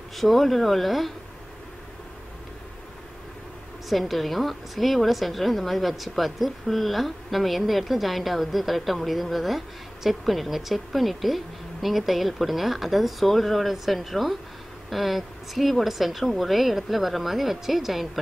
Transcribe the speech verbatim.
ஷோல்டரோட சென்டரையும் ஸ்லீவோட சென்டரையும் இந்த மாதிரி வச்சு பார்த்து ஃபுல்லாக நம்ம எந்த இடத்துல ஜாயிண்ட் ஆகுது கரெக்டாக முடியுதுங்கிறத செக் பண்ணிடுங்க. செக் பண்ணிவிட்டு நீங்கள் தையல் போடுங்க. அதாவது ஷோல்டரோட சென்டரும் ஸ்லீவோட சென்டரும் ஒரே இடத்துல வர்ற மாதிரி வச்சு ஜாயின் பண்ணி